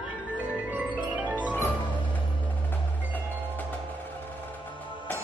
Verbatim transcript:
(no speech)